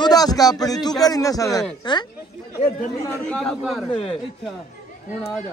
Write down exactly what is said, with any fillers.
तू दस अपनी तू केड़ी नस्ल है?